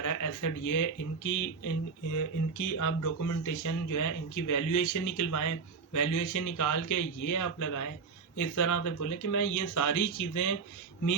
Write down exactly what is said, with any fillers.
Asset ये इनकी इन इनकी आप डॉक्यूमेंटेशन जो है इनकी वैल्यूएशन निकलवाएं, वैल्यूएशन निकाल के ये आप लगाएं। इस तरह से बोले कि मैं ये सारी चीज़ें